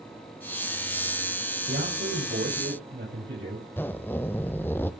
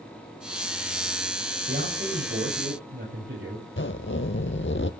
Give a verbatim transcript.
The answer is bored with nothing to do.